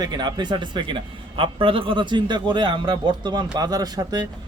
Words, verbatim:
কিনা, আপনি স্যাটিসফাই কিনা। আপনাদের কথা চিন্তা করে আমরা বর্তমান বাজারের সাথে